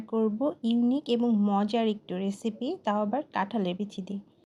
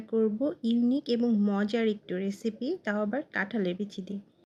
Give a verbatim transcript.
করব ইউনিক এবং মজার একটু রেসিপি, তাও আবার কাঁঠালের বিচি দিয়ে।